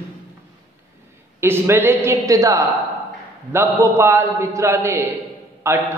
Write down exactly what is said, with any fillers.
इस मेले की इब्तिदा नवगोपाल मित्रा ने